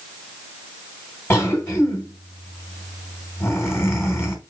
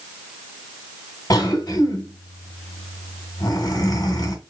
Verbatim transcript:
(no speech)